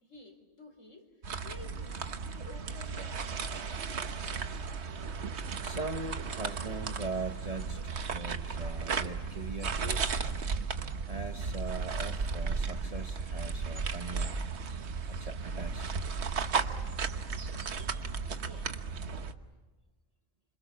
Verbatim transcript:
He, to he. Some husbands are judged for uh, their career growth as uh, if uh, success has a kanya atta- attached.